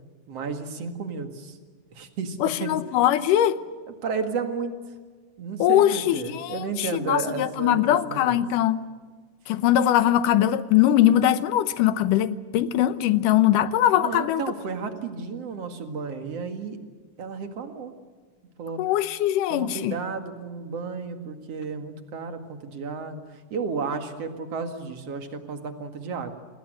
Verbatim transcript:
Mais de cinco minutos. Isso Oxe, não pode? Para eles é muito. Não sei Oxe, dizer. Eu não gente, entendo nossa, eu ia essa tomar bronca lá questão. então. Que é quando eu vou lavar meu cabelo, no mínimo dez minutos, que meu cabelo é bem grande, então não dá pra eu lavar meu cabelo Então, tão. foi rapidinho o nosso banho. E aí ela reclamou. Falou, Oxe, toma gente. cuidado com o banho, porque é muito caro a conta de água. Eu acho que é por causa disso. Eu acho que é por causa da conta de água.